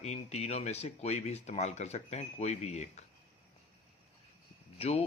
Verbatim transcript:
इन तीनों में से कोई भी इस्तेमाल कर सकते हैं, कोई भी एक। जो